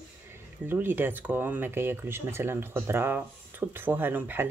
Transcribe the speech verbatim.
الوليدات كم ما كياكلوش مثلا الخضره توظفوها لهم بحال